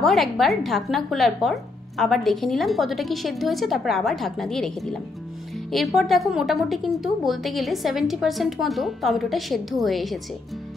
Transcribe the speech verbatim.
আবার একবার ঢাকনা খোলার পর আবার দেখে নিলাম কতটা কি সেদ্ধ হয়েছে, তারপর আবার ঢাকনা দিয়ে রেখে দিলাম। এরপর দেখো মোটামুটি কিন্তু বলতে গেলে সেভেন্টি পার্সেন্ট মতো টমেটোটা সেদ্ধ হয়ে এসেছে।